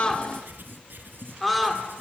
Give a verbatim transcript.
(no speech)